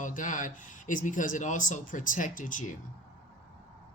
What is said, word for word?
God is because it also protected you.